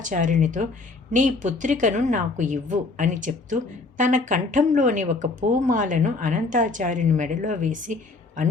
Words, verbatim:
చారునితో నీ పుత్రికను నాకు ఇవ్వు అని చెప్తూ తన కంఠంలోని ఒక పూమాలను అనంతాచార్యుని మెడలో వేసి